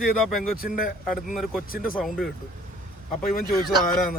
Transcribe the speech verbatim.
ചെയ്ത പെങ്കൊച്ചിന്റെ അടുത്തുനിന്ന് ഒരു കൊച്ചിന്റെ സൗണ്ട് കേട്ടു. അപ്പൊ ഇവൻ ചോദിച്ചത് ആരാന്ന്.